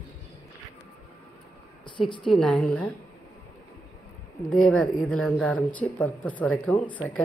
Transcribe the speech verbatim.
sixty நைனில் தேவர் இதிலேருந்து ஆரம்பித்து பர்பஸ் வரைக்கும் செகண்ட்